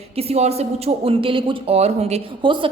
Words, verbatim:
किसी और से पूछो उनके लिए कुछ और होंगे। हो सकता